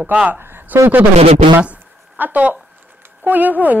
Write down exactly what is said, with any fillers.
とか、そういうことに入れてます。あと、こういう風